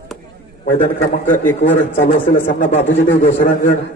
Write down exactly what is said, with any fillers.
मैदान क्रमांक एक वर चालू असलेला सामना बापूजी देव दोसरांजण